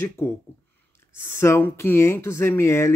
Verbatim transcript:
de coco. São quinhentos mililitros